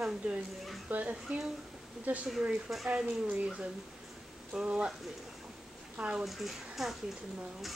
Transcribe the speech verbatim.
I'm doing good, but if you disagree for any reason, let me know. I would be happy to know.